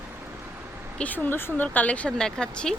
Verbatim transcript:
কি সুন্দর সুন্দর কালেকশন দেখাচ্ছি।